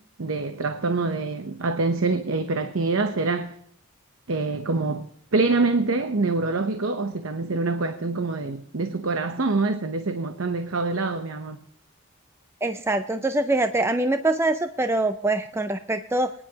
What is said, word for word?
de trastorno de atención e hiperactividad será eh, como plenamente neurológico o si también será una cuestión como de, de su corazón, ¿no? De sentirse como tan dejado de lado, mi amor. Exacto, entonces fíjate, a mí me pasa eso, pero pues con respecto